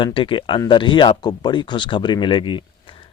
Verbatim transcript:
घंटे के अंदर ही आपको बड़ी खुशखबरी मिलेगी।